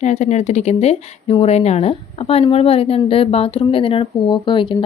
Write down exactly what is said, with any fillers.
ഞാൻ തന്നെ എടുത്തിരിക്കുന്നത് നൂറേനാണ്. അപ്പോൾ അനുമോൾ പറയുന്നുണ്ട് ബാത്റൂമിൽ എന്തിനാണ് പൂവൊക്കെ വയ്ക്കേണ്ടത്,